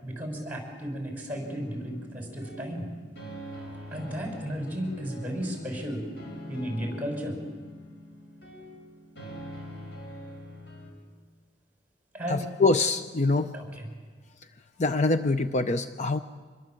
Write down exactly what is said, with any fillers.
becomes active and excited during festive time. And that energy is very special in Indian culture. And Of course, you know, okay, the another beauty part is how